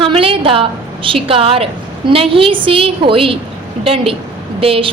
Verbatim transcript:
ਹਮਲੇ ਦਾ ਸ਼ਿਕਾਰ ਨਹੀਂ ਸੀ ਹੋਈ। ਡੰਡੀ ਦੇਸ਼